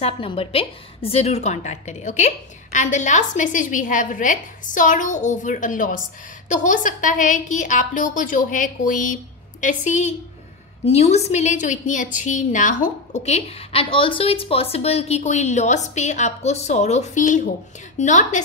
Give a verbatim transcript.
आप नंबर पे जरूर कांटेक्ट करें. Okay, and the last message we have read, sorrow over a loss. तो हो सकता है कि आप लोगों को जो है कोई ऐसी न्यूज़ मिले जो इतनी अच्छी ना हो. Okay, and also it's possible कि कोई लॉस पे आपको सॉरो फील हो. नॉट